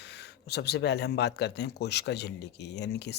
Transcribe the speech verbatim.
तो सबसे पहले हम बात करते हैं कोशिका झिल्ली की, यानी कि